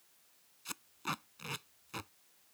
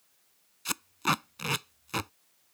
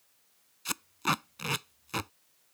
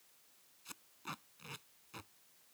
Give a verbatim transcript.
(no speech)